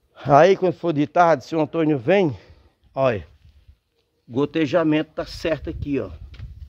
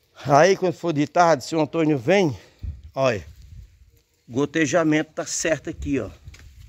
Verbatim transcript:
Aí quando for de tarde, se o Antônio vem, olha, gotejamento tá certo aqui, ó.